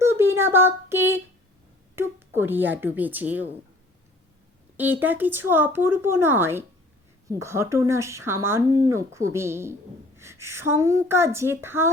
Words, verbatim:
তো বিনা বাক্যে টুপ করিয়া ডুবেছেও। এটা কিছু অপূর্ব নয়, ঘটনা সামান্য খুবই, শঙ্কা যেথা